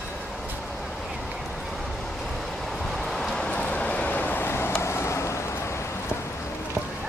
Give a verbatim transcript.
(no speech)